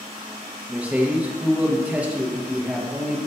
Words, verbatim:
Mercedes, who will test you if you have only